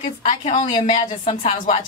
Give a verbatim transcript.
I can only imagine sometimes watching